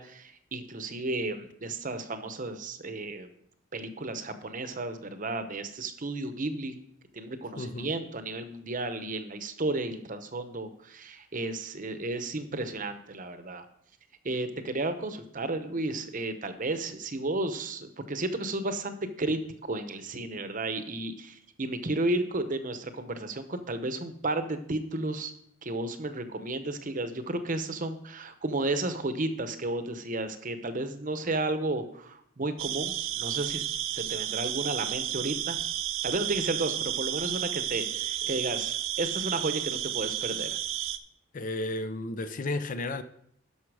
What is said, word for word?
inclusive estas famosas eh, películas japonesas, ¿verdad? De este estudio Ghibli, que tiene Ujú. reconocimiento a nivel mundial y en la historia y el trasfondo es, eh, es impresionante, la verdad. Eh, te quería consultar, Luis, eh, tal vez si vos, porque siento que sos bastante crítico en el cine, ¿verdad? Y, y- y me quiero ir co- de nuestra conversación con tal vez un par de títulos que vos me recomiendas, que digas, yo creo que estas son como de esas joyitas que vos decías, que tal vez no sea algo muy común, no sé si se te vendrá alguna a la mente ahorita, tal vez no tiene que ser dos, pero por lo menos una que te, que digas, esta es una joya que no te puedes perder. Eh, de cine en general.